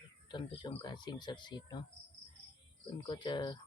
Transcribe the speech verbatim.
ท่านผู้ชมค่ะสิ่งศักดิ์สิทธิ์เนาะเพิ่นก็จะ